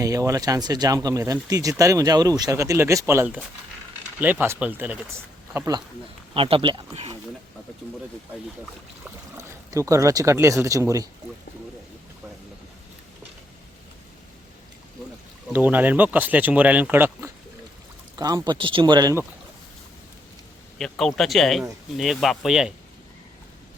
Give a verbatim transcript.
यावाला chances जाम कमी आहेत. आणि ती जितारी म्हणजे आवरी हुशार का ती लगेच पळालतं, लय फास्ट पळतं लगेच. खपला आटापल्या ती करला चिकाटली असेल ती चिंबोरी. दोन आले बघ, कसल्या चिंबोरी आले कडक. काम पच्चीस चिंबोरी आले बघ. एक कवटाची आहे आणि एक बापई आहे.